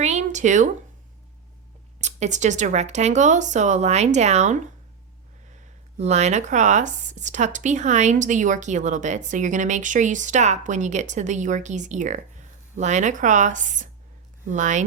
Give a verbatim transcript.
frame too. It's just a rectangle, so a line down, line across. It's tucked behind the Yorkie a little bit, so you're going to make sure you stop when you get to the Yorkie's ear. Line across, line